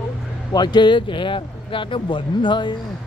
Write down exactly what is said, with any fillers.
Ngoài kia kìa, ra cái vịnh thôi.